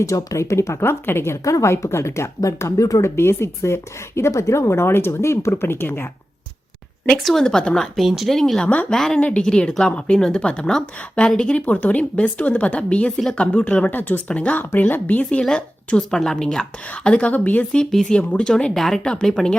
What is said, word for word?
Job try பண்ணி பார்க்கலாம், கிடைக்கிறதுக்கான வாய்ப்புகள் இருக்கு. பட் கம்ப்யூட்டரோட பேசிக்ஸு இதை பற்றிலாம் உங்கள் நாலேஜை வந்து இம்ப்ரூவ் பண்ணிக்கோங்க. நெக்ஸ்ட் வந்து பார்த்தோம்னா இப்போ இன்ஜினியரிங் இல்லாமல் வேறு என்ன டிகிரி எடுக்கலாம் அப்படின்னு வந்து பார்த்தோம்னா வேறு டிகிரி பொறுத்தவரையும் பெஸ்ட் வந்து பார்த்தா பிஎஸ்சியில் கம்ப்யூட்டரில் மட்டும் சூஸ் பண்ணுங்கள், அப்படி இல்லை பிசிஏல சூஸ் பண்ணலாம். நீங்கள் அதுக்காக பிஎஸ்சி பிசிஏ முடித்தோடனே டேரெக்டாக அப்ளை பண்ணிங்க